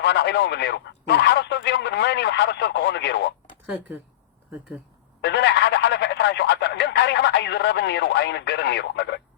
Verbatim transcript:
ተፈናቂሎም ነይሩ ቶም ሓረስቶት እዚኦም ግን መን ሓረስቶት ክኾኑ ገይርዎም ትክክል ትክክል እዚ ናይ ሓደ ሓለፈ عشرين ሸውዓተ ግን ታሪክና ኣይዝረብን ነይሩ ኣይንገርን ነይሩ ነግረይ